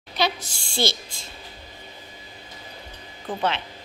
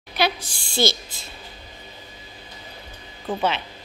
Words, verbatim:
Can sit. Goodbye.